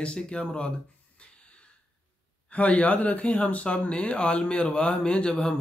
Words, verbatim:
इससे क्या मुराद है? हाँ, याद रखें हम सब ने आलम अरवाह में जब हम